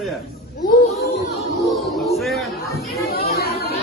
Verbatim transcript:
Оце